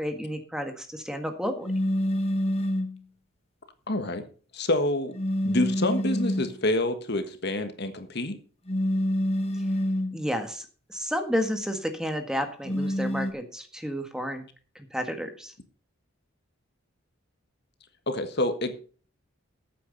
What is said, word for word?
create unique products to stand out globally. All right. So, do some businesses fail to expand and compete? Yes, some businesses that can't adapt may lose their markets to foreign competitors. Okay, so it,